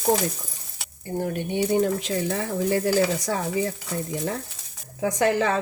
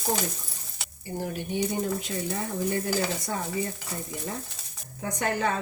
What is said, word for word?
ಹಾಕ್ಕೋಬೇಕು. ಇದು ನೋಡಿ ನೀರಿನ ಅಂಶ ಎಲ್ಲ ವೀಳ್ಯದೆಲೆ ರಸ ಆವಿ ಆಗ್ತಾ ಇದೆಯಲ್ಲ, ರಸ ಎಲ್ಲ